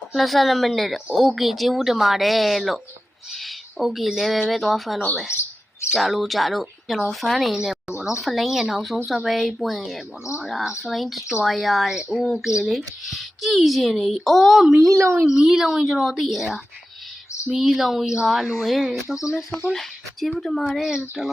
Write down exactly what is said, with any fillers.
twenty minutes okay je vu tamade lo okay level be twa fan lo be ja lo ja loကျွန်တော် fan နေနေပေါ့နော် flame ရဲ့နောက်ဆုံးဆက်ပဲပွင့်ရပေါ့နော်အဲ့ဒါ flame destroyer ရဲ့ okay လေကြည့်ရှင်နေအော်မီးလုံးမီးလုံးကျွန်တော်သိရတာမီးလုံးဟာလွယ်တော်တော်လေးတော်တော်လေးကျေးဇူးတင်ပါတယ်